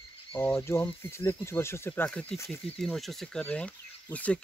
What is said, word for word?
और जो हम पिछले कुछ वर्षों से प्राकृतिक खेती तीन वर्षों से कर रहे हैं उससे